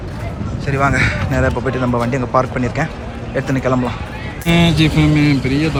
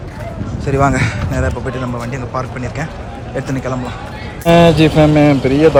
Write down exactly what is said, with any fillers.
சரி வாங்க நேராக இப்போ போய்ட்டு நம்ம வண்டி அங்கே பார்க் பண்ணியிருக்கேன், எடுத்துன்னு கிளம்பலாம். ஜிஃபேமே பெரிய